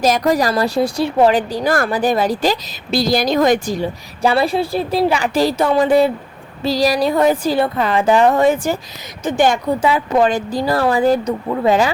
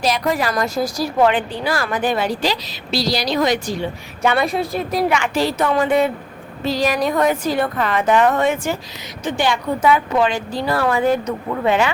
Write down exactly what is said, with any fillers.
দেখো জামাই ষষ্ঠীর পরের দিনও আমাদের বাড়িতে বিরিয়ানি হয়েছিল। জামাই ষষ্ঠীর দিন রাতেই তো আমাদের বিরিয়ানি হয়েছিল, খাওয়া দাওয়া হয়েছে। তো দেখো তার পরের দিনও আমাদের দুপুরবেলা